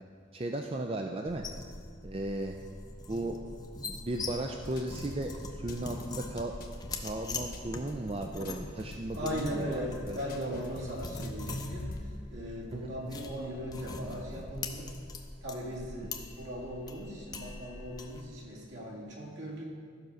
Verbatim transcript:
Şeyden sonra galiba değil mi? Ee, bu bir baraj projesiyle suyun altında kal kalma durumu mu vardı orada? Taşınma durumu. Aynen öyle. Evet. Ben de onu sana söyleyeyim. Ee, bundan bir on yıl önce baraj yapıldı. Tabii biz buralı olduğumuz için, Batmanlı olduğumuz için eski halini çok gördük.